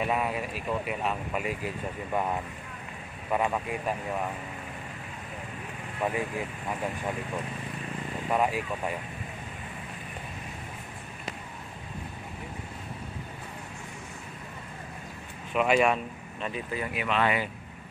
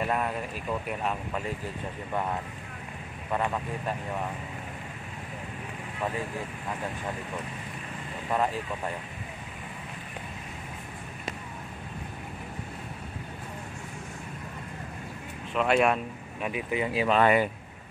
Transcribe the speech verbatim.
Kailangan ikutin ang paligid sa simbahan para makita nyo ang paligid hanggang sa likod. So, tara, ikot tayo. So ayan, nandito yung imahe